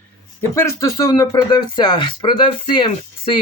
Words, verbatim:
Тепер стосовно продавця. З продавцем цим